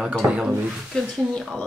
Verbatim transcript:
Elke al de hele week. Kunt je niet alles.